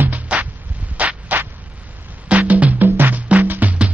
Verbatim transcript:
(no speech)